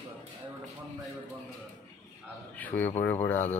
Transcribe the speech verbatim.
শুয়ে পড়ে পড়ে আদর